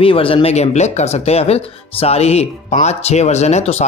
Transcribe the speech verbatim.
भी वर्जन में game play कर सकते हो, या फिर सारी ही पाँच छः वर्जन है तो